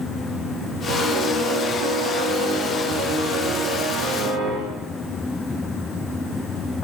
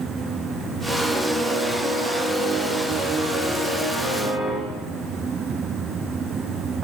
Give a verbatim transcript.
(no speech)